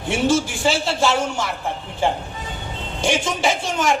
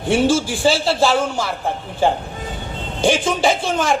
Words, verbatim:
हिंदू दिसेल तर जाळून मारतात, विचार ठेचून ठेचून मारतात.